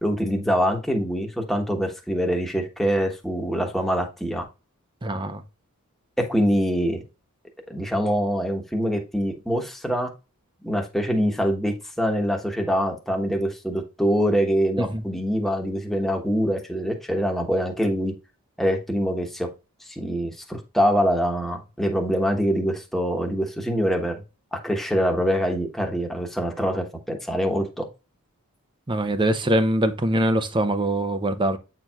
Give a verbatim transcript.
lo utilizzava anche lui soltanto per scrivere ricerche sulla sua malattia. Ah, E quindi, eh, diciamo, è un film che ti mostra una specie di salvezza nella società tramite questo dottore che lo mhm. accudiva, di cui si prendeva cura, eccetera, eccetera, ma poi anche lui era il primo che si, si sfruttava la- le problematiche di questo, di questo signore per accrescere la propria cagli- carriera. Questa è un'altra cosa che fa pensare molto. Mamma mia, deve essere un bel pugno nello stomaco guardarlo.